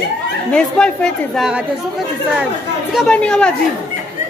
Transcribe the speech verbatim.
N'est-ce pas, fête, ça, attention, fête, ça. C'est comme un nid à vivre.